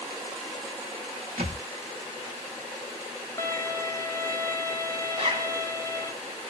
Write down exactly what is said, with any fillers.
(no speech)